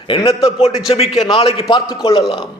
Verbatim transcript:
எண்ணத்தை போட்டு ஜெபிக்க நாளைக்கு பார்த்து கொள்ளலாம்.